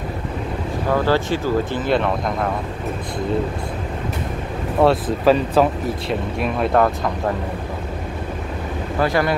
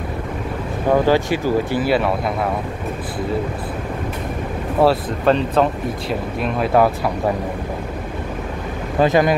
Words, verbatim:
差不多七组的经验哦，我想想哦，五十五十，二十分钟以前已经会到场站那个。然后下面